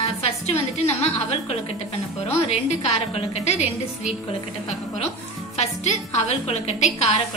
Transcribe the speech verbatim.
First வந்துட்டு நம்ம அவல் கொழுக்கட்டை பண்ண போறோம். ரெண்டு கார கொழுக்கட்டை, ரெண்டு ஸ்வீட் கொழுக்கட்டை பார்க்க போறோம். ஃபர்ஸ்ட் அவல் கொழுக்கட்டை கார